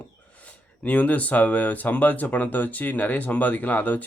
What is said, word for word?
நீ வந்து ச சம்பாதிச்ச பணத்தை வச்சு நிறைய சம்பாதிக்கலாம். அதை வச்சு